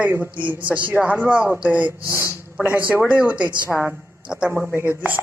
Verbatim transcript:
होती, ह्याचा शिरा हलवा होतोय, पण ह्याचे वडे होते छान. आता मग मी हे ज्यूस